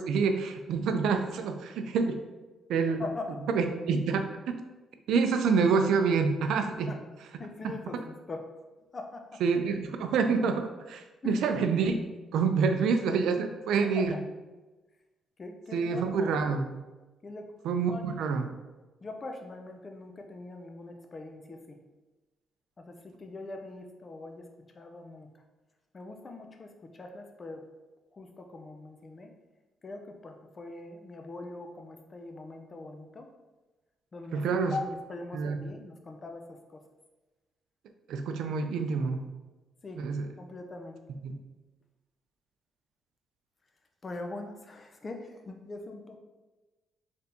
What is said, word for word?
Iya, el y eso es un negocio bien, ah, sí. Sí, por supuesto. Sí, dijo: "Bueno, yo ya vendí, con permiso, ya se pueden ir". Qué qué Sí, fue muy loco, raro, qué loco. fue muy, No, muy raro. yo personalmente nunca he tenido ninguna experiencia así. O sea, sí que yo haya visto o haya escuchado nunca. Me gusta mucho escucharlas, pero justo como mencioné, creo que porque fue mi abuelo como este momento bonito, donde Pues nos claro, es contaba, mis primos y a eh, mí, nos contaba esas cosas. escucha muy íntimo, Sí, es, eh, completamente. Pero bueno, ¿sabes qué? Ya es un poco